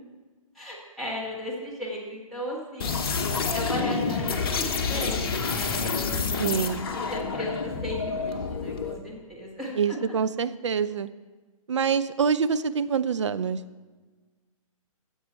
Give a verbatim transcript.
Era desse jeito. Então, assim, é uma realidade diferente, Sim. né, e as crianças têm hoje, né, com certeza. Isso com certeza. Mas hoje você tem quantos anos?